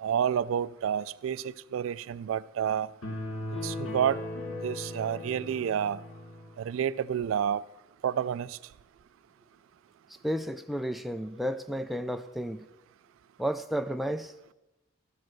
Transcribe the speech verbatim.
all about uh, space exploration, but uh, it's got this uh, really uh, relatable uh, protagonist. Space exploration, that's my kind of thing. What's the premise?